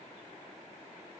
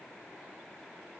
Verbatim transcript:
(no speech)